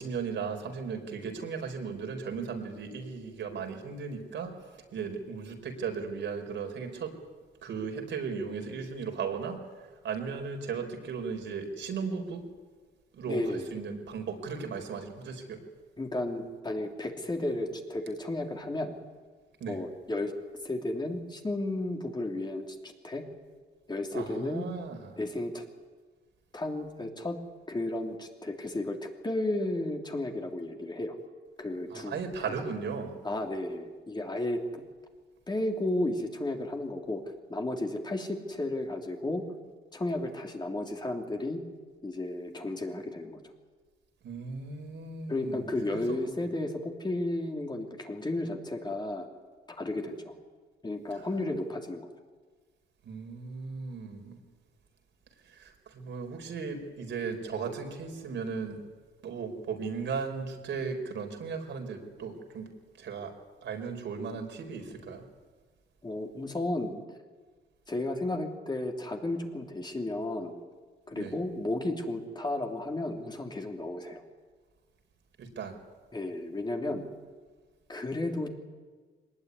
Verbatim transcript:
년이나 삼십 년 길게 청약하신 분들은 젊은 사람들이 이기기가 많이 힘드니까 이제 무주택자들을 위한 그런 생애 첫 그 혜택을 이용해서 일 순위로 가거나 아니면은 제가 듣기로는 이제 신혼부부로 네. 갈 수 있는 방법 그렇게 말씀하시는 거죠 지금? 그러니까 만약에 백 세대 주택을 청약을 하면 네. 뭐 십 세대는 신혼부부를 위한 주택, 십 세대는 아. 내 생애 첫, 탄, 첫 그런 주택. 그래서 이걸 특별 청약이라고 얘기를 해요. 그 두, 아예 다르군요. 아, 네. 이게 아예 빼고 이제 청약을 하는 거고 나머지 이제 팔십 채를 가지고 청약을 다시 나머지 사람들이 이제 경쟁을 하게 되는 거죠. 음... 그러니까 그 십 세대에서 뽑히는 거니까 경쟁률 자체가 다르게 되죠. 그러니까 확률이 높아지는 거죠. 음... 그러면 혹시 이제 저 같은 케이스면은 또 뭐 민간 주택 그런 청약하는데 또 좀 제가 알면 좋을 만한 팁이 있을까요? 어, 우선 제가 생각할 때 자금이 조금 되시면 그리고 네. 목이 좋다라고 하면 우선 계속 넣으세요. 일단 네, 왜냐면 그래도